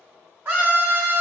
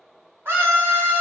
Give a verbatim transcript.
(no speech)